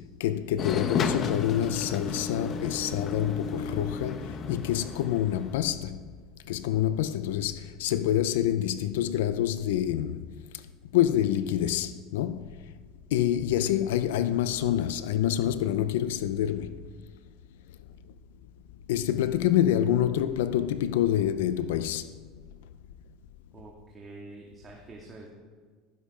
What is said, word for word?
que, que te va a resultar una salsa pesada, un poco roja, y que es como una pasta, que es como una pasta. Entonces se puede hacer en distintos grados de, pues, de liquidez, ¿no? Y, y así hay, hay más zonas, hay más zonas, pero no quiero extenderme. Este, platícame de algún otro plato típico de, de tu país. Ok, sabes que eso es